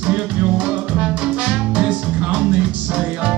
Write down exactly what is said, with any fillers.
If your world is come next day.